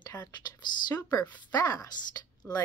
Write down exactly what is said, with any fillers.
attached super fast. Like